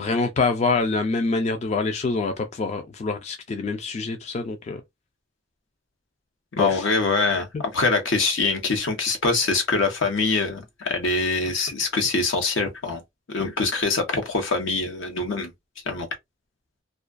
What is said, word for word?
vraiment pas avoir la même manière de voir les choses, on va pas pouvoir vouloir discuter des mêmes sujets, tout ça, donc euh, Bah, en bof. vrai, ouais. Après, la question, il y a une question qui se pose, c'est est-ce que la famille, euh, elle est, est-ce que c'est essentiel, quoi. On peut se créer sa propre famille, euh, nous-mêmes, finalement.